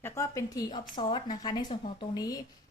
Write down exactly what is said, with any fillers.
แล้วก็เป็น T of Swords นะคะในส่วนของตรงนี้